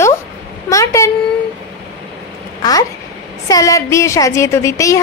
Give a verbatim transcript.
mutton আর salad দিয়ে সাজিয়ে তো দিতেই